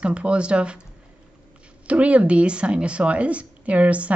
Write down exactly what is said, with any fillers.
composed of three of these sinusoids. There's